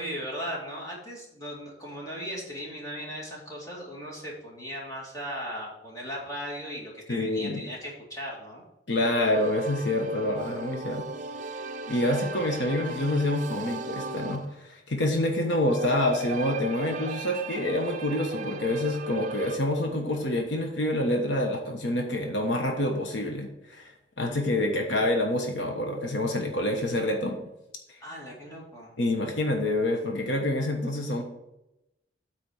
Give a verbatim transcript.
Oye, ¿verdad, no? Antes, no- no- como no había streaming, no había nada de esas cosas, uno se ponía más a poner la radio y lo que te venía Sí, tenía que escuchar, ¿no? claro, eso es cierto, la verdad, muy cierto. Y a veces con mis amigos incluso hacíamos como una encuesta, ¿no? ¿Qué canciones que nos gustaba? Si de moda te mueve, incluso, ¿sabes qué? Era muy curioso porque a veces como que hacíamos un concurso y aquí no escribe la letra de las canciones que lo más rápido posible. Antes que, de que acabe la música, me acuerdo que hacíamos en el colegio ese reto. ¡Hala, qué loco! Y imagínate, ¿ves? Porque creo que en ese entonces aún